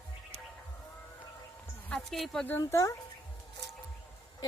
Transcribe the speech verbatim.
আজকে এই পর্যন্ত।